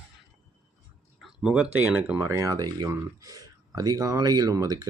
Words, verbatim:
முகத்தை எனக்கு மறையாதையும், அதிகாலையில் உமது